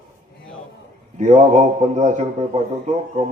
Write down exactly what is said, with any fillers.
देवाभाऊ पंधराशे रुपये पाठवतो.